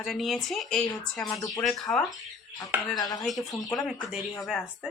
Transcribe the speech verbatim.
ভাজা নিয়েছি। এই হচ্ছে আমার দুপুরের খাওয়া। আপনাদের দাদাভাইকে ফোন করলাম, একটু দেরি হবে আসতে।